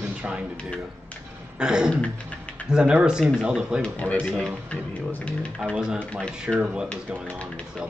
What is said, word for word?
been trying to do. Because I've never seen Zelda play before, yeah, maybe so he, maybe he wasn't either. I wasn't like sure what was going on with Zelda.